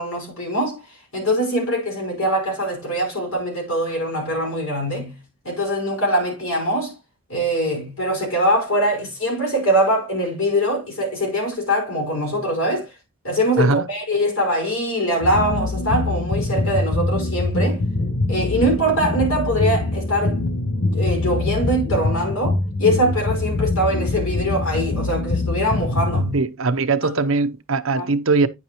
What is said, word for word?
no supimos. Entonces siempre que se metía a la casa destruía absolutamente todo y era una perra muy grande. Entonces nunca la metíamos, eh, pero se quedaba afuera y siempre se quedaba en el vidrio y se- sentíamos que estaba como con nosotros, ¿sabes? Le hacíamos de Ajá. comer y ella estaba ahí, y le hablábamos, o sea, estaba como muy cerca de nosotros siempre. Eh, y no importa, neta podría estar eh, lloviendo y tronando y esa perra siempre estaba en ese vidrio ahí, o sea, que se estuviera mojando. Sí, a mis gatos también, a, a Tito y a